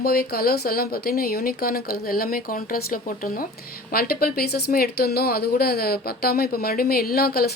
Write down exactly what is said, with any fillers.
ரொம்பவே கலர்ஸ் எல்லாம் பார்த்திங்கன்னா யூனிக்கான கலர்ஸ் எல்லாமே கான்ட்ராஸ்ட்டில் போட்டிருந்தோம். மல்டிபிள் பீசஸுமே எடுத்திருந்தோம். அது கூட அதை பத்தாமல் இப்போ மறுபடியும் எல்லா கலர்ஸ்